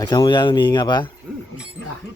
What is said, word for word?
Kamu jangan mengingat apa?